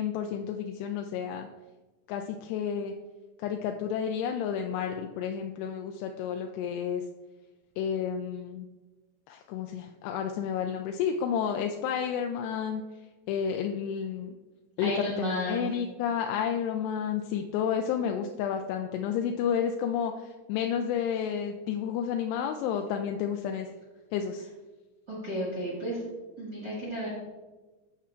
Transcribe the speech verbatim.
cien por ciento ficción, o sea, casi que caricatura diría lo de Marvel, por ejemplo, me gusta todo lo que es, em, ay, ¿cómo se llama? Ahora se me va el nombre. Sí, como Spider-Man, eh, el, el Iron Capitán Man. América, Iron Man, sí, todo eso me gusta bastante. No sé si tú eres como menos de dibujos animados o también te gustan es- esos. Ok, ok, pues mira que la